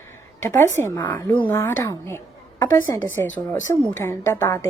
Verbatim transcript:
တပတ်စဉ်မှာလူငါးထောင်နဲ့အပတ်စဉ်တစ်ဆယ်ဆိုတော့စုမှုထမ်းတက်တာ